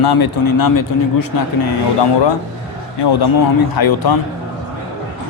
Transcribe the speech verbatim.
наметонӣ наметонӣ гӯш накунӣ одамора. Ин одамо ҳамин ҳаётан